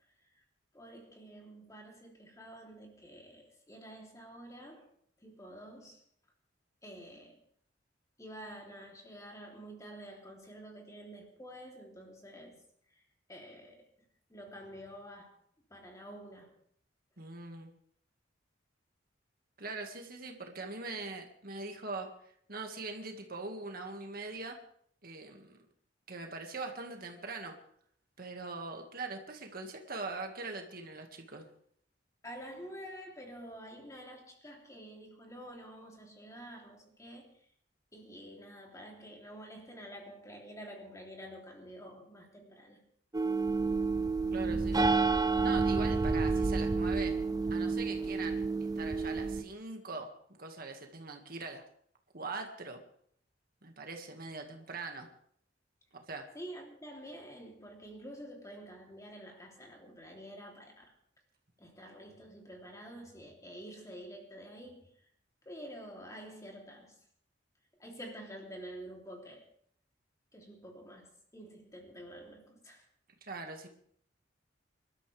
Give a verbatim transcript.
porque un par se quejaban de que si era esa hora, tipo dos, eh, iban a llegar muy tarde al concierto que tienen después, entonces eh, lo cambió a, para la una. Mm. Claro, sí, sí, sí, porque a mí me, me dijo, no, sí, venite tipo una, una y media, eh, que me pareció bastante temprano. Pero claro, después el concierto, ¿a qué hora lo tienen los chicos? A las nueve, pero hay una de las chicas que dijo, no, no vamos a llegar, no sé qué. Y nada, para que no molesten a la cumpleañera, la cumpleañera lo cambió más temprano. Claro, sí. No, igual para así a las nueve, a no ser que quieran estar allá a las cinco, cosa que se tengan que ir a las cuatro, me parece medio temprano. O sea, Sí, a mí también, porque incluso se pueden cambiar en la casa de la cumpleañera para estar listos y preparados y- e irse directo de ahí. Pero hay ciertas, hay cierta gente en el grupo que, que es un poco más insistente con algunas cosas. claro, sí.